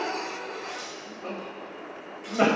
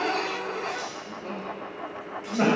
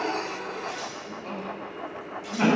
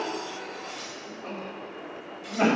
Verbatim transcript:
(no speech)